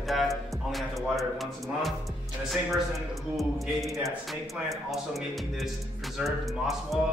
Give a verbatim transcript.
that, only have to water it once a month. And the same person who gave me that snake plant also made me this preserved moss wall.